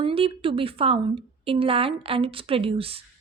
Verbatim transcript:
only to be found in land and its produce.